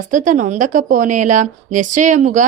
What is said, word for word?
స్వస్థత నొందకపోనేలా నిశ్చయముగా